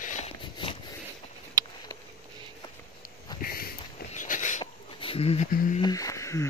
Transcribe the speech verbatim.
Mm-hmm.